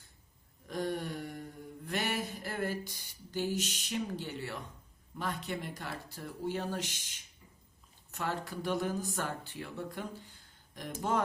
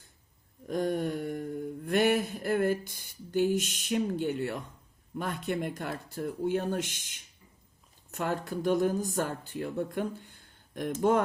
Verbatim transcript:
Ee, ve evet, değişim geliyor. Mahkeme kartı, uyanış, farkındalığınız artıyor. Bakın e, bu